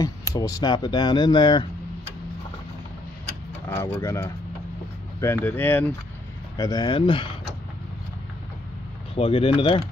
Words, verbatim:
So we'll snap it down in there. Uh, we're gonna bend it in and then plug it into there.